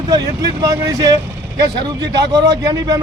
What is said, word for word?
એટલી જ માંગણી છે કે સ્વરૂપજી ઠાકોર જ્ઞાનીબેન